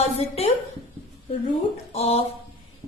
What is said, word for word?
positive root of